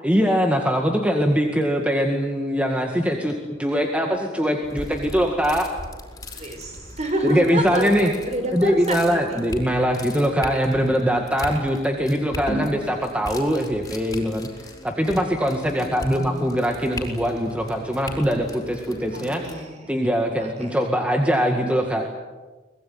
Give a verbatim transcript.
Iya, nah kalau aku tuh kayak lebih ke pengen yang ngasih kayak cu cuek, apa sih cuek jutek gitu loh kak. Jadi kayak misalnya nih, day in my life, day in my life gitu loh kak, yang bener-bener datar, jutek kayak gitu loh kak, kan biasa siapa tahu S Y P gitu kan. Tapi itu pasti konsep ya kak, belum aku gerakin untuk buat gitu loh kak. Cuman aku udah ada footage-footage-nya, tinggal kayak mencoba aja gitu loh kak.